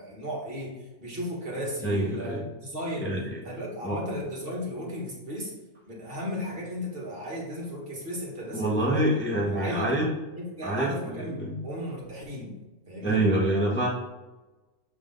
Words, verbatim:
نوع ايه، بيشوفوا الكراسي، ايوه ايوه الديزاين. خلي بالك عامه و- الديزاين في الوركينج سبيس من اهم الحاجات اللي انت تبقى عايز. لازم في الوركينج سبيس انت الناس اللي والله موجوده يعني عايزه عارف. انت تلاقيها قاعده عارف. في مكان هم مرتاحين، فاهمني؟ ايوه ايوه انا فاهم.